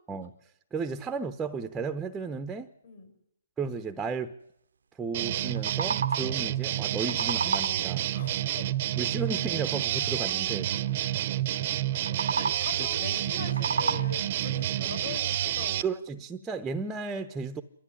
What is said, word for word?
어. 그래서 이제 사람이 없어갖고 이제 대답을 해드렸는데, 음. 그러면서 이제 날 보시면서 조용히 이제, 아, 너희 둘은 안 맞는다. 우리 신혼여행이라고 하고 들어갔는데. 그렇지. 진짜 옛날 제주도